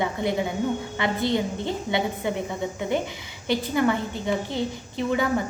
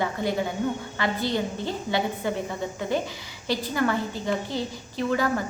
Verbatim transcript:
ದಾಖಲೆಗಳನ್ನು ಅರ್ಜಿಯೊಂದಿಗೆ ಲಗತ್ತಿಸಬೇಕಾಗುತ್ತದೆ. ಹೆಚ್ಚಿನ ಮಾಹಿತಿಗಾಗಿ ಕಿವುಡ ಮತ್ತು